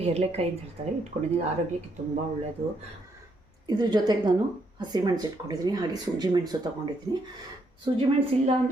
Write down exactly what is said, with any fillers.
ಹೇರಳೆಕಾಯಿ ಅಂತ ಹೇಳ್ತಾರೆ ಇಟ್ಕೊಂಡಿದ್ದೀನಿ, ಆರೋಗ್ಯಕ್ಕೆ ತುಂಬ ಒಳ್ಳೆಯದು. ಇದ್ರ ಜೊತೆಗೆ ನಾನು ಹಸಿಮೆಣಸು ಇಟ್ಕೊಂಡಿದ್ದೀನಿ, ಹಾಗೆ ಸೂಜಿ ಮೆಣಸು ತೊಗೊಂಡಿದ್ದೀನಿ. ಸೂಜಿ ಮೆಣಸು ಇಲ್ಲ